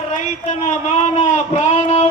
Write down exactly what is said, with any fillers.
ರೈತನ ಮಾನ ಪ್ರಾಣ